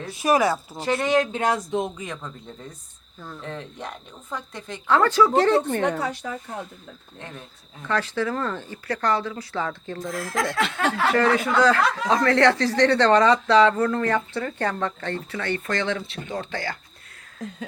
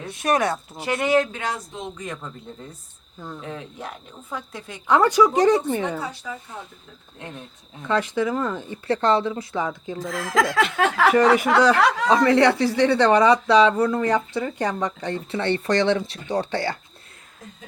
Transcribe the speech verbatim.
Şöyle yaptık. Çeneye biraz dolgu yapabiliriz. Hmm. Ee, yani ufak tefek. Ama çok gerekmiyor. Kaşlar kaldırılabilir. Evet, evet. Kaşlarımı iple kaldırmışlardık yıllar önce de. Şöyle şurada ameliyat izleri de var. Hatta burnumu yaptırırken bak ay, bütün ay foyalarım çıktı ortaya.